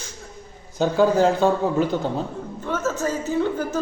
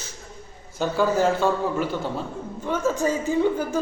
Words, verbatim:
ಸರ್ಕಾರದ ಎರಡು ಸಾವಿರ ರೂಪಾಯಿ ಬೀಳ್ತದಮ್ಮ? ಬೀಳ್ತದೆ, ಈ ತಿಂಗಳು ಬಿದ್ದು